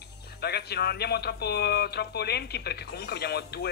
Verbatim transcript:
Ragazzi, non andiamo troppo, troppo lenti perché comunque abbiamo due